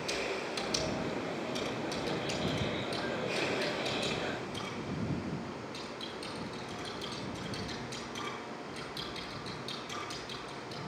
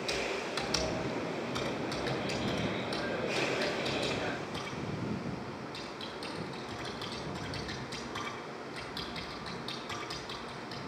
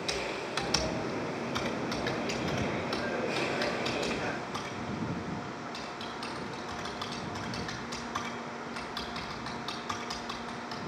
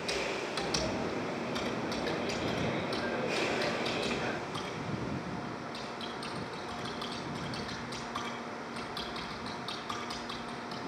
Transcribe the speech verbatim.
(no speech)